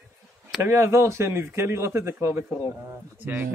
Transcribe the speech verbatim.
השם יעזור שנזכה לראות את זה כבר בקרוב.